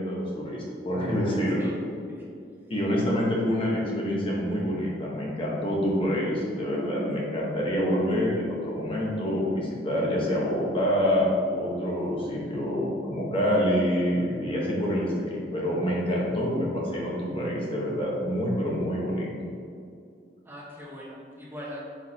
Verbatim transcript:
de los turistas, por así decirlo. Y honestamente fue una experiencia muy bonita. Me encantó tu país, de verdad. Me encantaría volver en otro momento, visitar ya sea Bogotá, otro sitio como Cali y así por el estilo. Pero me encantó me paseo en tu país, de verdad. Muy, pero muy bonito. Ah, qué bueno. Igual